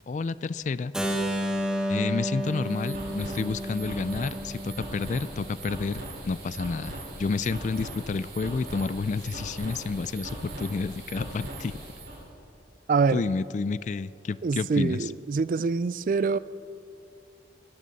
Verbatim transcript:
O la tercera, eh, me siento normal, no estoy buscando el ganar, si toca perder, toca perder, no pasa nada. Yo me centro en disfrutar el juego y tomar buenas decisiones en base a las oportunidades de cada partido. A Tú ver, dime, tú dime qué, qué, qué opinas. sí, si te soy sincero,